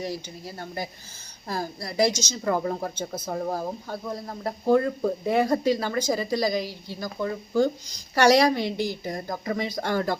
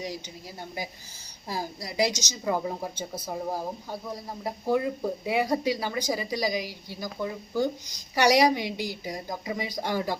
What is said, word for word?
കഴിഞ്ഞിട്ടുണ്ടെങ്കിൽ നമ്മുടെ digestion problem കുറച്ചൊക്കെ സോൾവ് ആവും. അതുപോലെ നമ്മുടെ കൊഴുപ്പ് ദേഹത്തിൽ നമ്മുടെ ശരീരത്തിൽ കഴിക്കുന്ന കൊഴുപ്പ് കളയാൻ വേണ്ടിയിട്ട് ഡോക്ടർമാർ